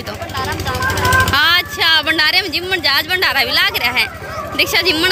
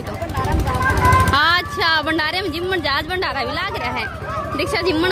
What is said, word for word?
तो अच्छा भंडारे में जिम्मन जहाज भंडारा भी लाग रहा है। दीक्षा जिम्मन